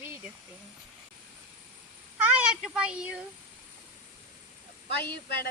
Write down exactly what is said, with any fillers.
Hi, Doctor Payu. Payu,